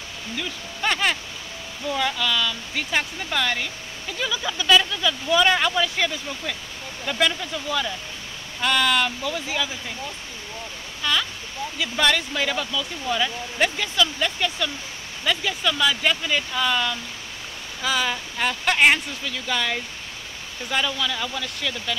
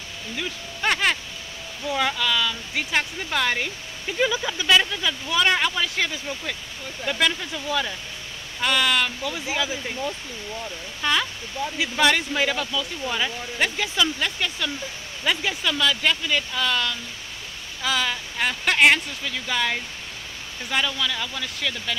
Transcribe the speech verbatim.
for um, detoxing the body. Could you look up the benefits of water? I want to share this real quick. Okay. The benefits of water. Um, what was the, the other thing? Mostly water. Huh? The, body the body's made up of mostly water. water. Let's get some. Let's get some. Let's get some uh, definite um, uh, uh, answers for you guys, because I don't want to. I want to share the benefits.